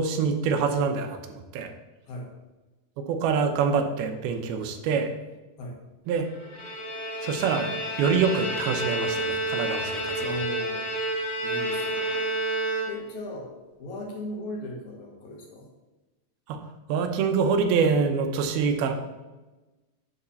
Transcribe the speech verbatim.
しに行ってるはずなんだよなと思って、はい、そこから頑張って勉強して、はい、でそしたらよりよく楽しめましたね、カナダの生活を。え、じゃあワーキングホリデーかなんかですか？あ、ワーキングホリデーの年が